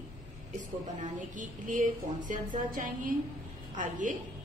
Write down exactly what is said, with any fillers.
इसको बनाने के लिए कौन से अज्जा चाहिए, आइए